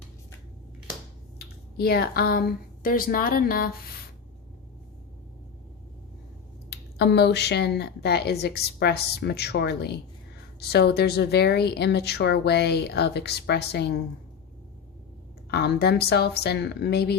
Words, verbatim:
Yeah, um, there's not enough emotion that is expressed maturely. So there's a very immature way of expressing um, themselves, and maybe